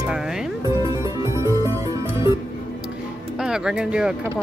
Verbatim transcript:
time. But we're gonna do a couple